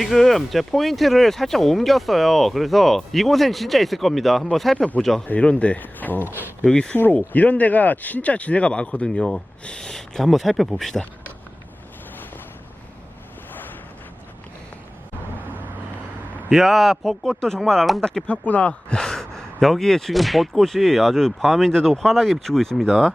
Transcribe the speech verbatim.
지금 제가 포인트를 살짝 옮겼어요. 그래서 이곳엔 진짜 있을 겁니다. 한번 살펴보죠. 자, 이런데 어, 여기 수로 이런 데가 진짜 지네가 많거든요. 자, 한번 살펴봅시다. 이야, 벚꽃도 정말 아름답게 폈구나. 여기에 지금 벚꽃이 아주 밤인데도 환하게 비치고 있습니다.